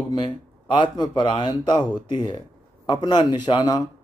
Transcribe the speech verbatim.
में आत्मपरायणता होती है। अपना निशाना